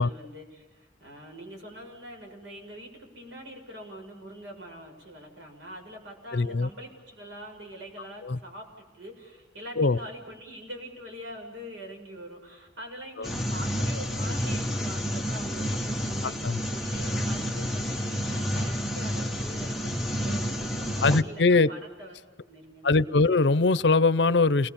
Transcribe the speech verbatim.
அ. வந்து. அ நீங்க சொன்னதும் தான் எனக்கு இந்த எங்க வீட்டுக்கு பின்னாடி இருக்கிறவங்க வந்து முருங்க மரம் வச்சு வளர்க்குறாங்க. அதில பார்த்தா இந்த சரிங்க. கம்பளி பூச்சிகள்லாம் அந்த இலைகள்லாம் ஆ. சாப்ட்டுட்டு எல்லாத்தையும் ஓ! காலி பண்ணி எங்க வீட்டு வழியா வந்து இறங்கி வரும். அதெல்லாம் இப்பலாம் பார்க்கவே ஒரு மாதிரியா இருக்கு. அது வந்து அவங்க வீட்ல சேருமா? ஆஹ. அப்படின்னு சொல்லி அ எனக்கு அந்த சூழ்நிலை வந்துச்சு. அ நீங்க அதுக்கு தான் மரத்த வந்து சொன்னீங்கன்னு அதுக்கு ஒரு நெனைக்கிறேன். ரொம்பவும் சுலபமான ஒரு விஷயம்